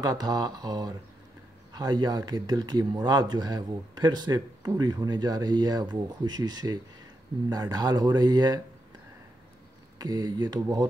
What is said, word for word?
का था और हाया के दिल की मुराद जो है वो फिर से पूरी होने जा रही है। वो खुशी से नाढाल हो रही है कि ये तो बहुत